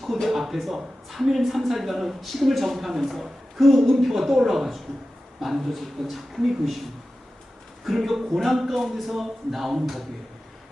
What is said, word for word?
코드 앞에서 삼 일, 삼, 사 일간은 시금을 전폐하면서 그 음표가 떠올라가지고 만들어졌던 작품이 그것입니다. 그러니까 고난 가운데서 나온 법이에요.